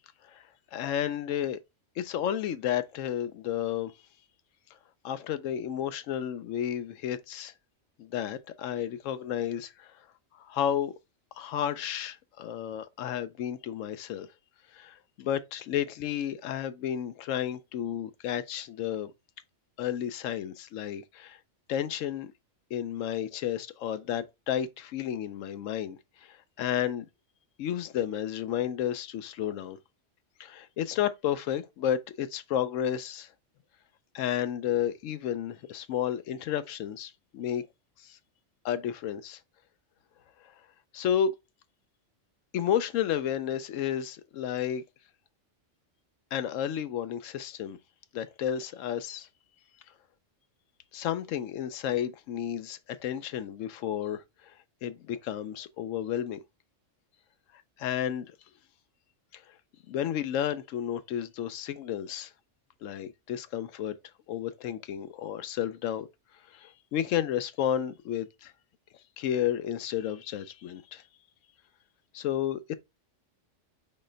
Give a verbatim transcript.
And uh, it's only that uh, the after the emotional wave hits that I recognize how harsh uh, I have been to myself. But lately, I have been trying to catch the early signs like tension in my chest or that tight feeling in my mind and use them as reminders to slow down. It's not perfect, but it's progress, and uh, even small interruptions makes a difference. So, emotional awareness is like an early warning system that tells us something inside needs attention before it becomes overwhelming. And when we learn to notice those signals, like discomfort, overthinking, or self doubt, we can respond with care instead of judgment. So it